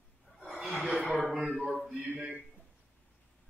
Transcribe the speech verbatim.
Gift card winners are for the evening.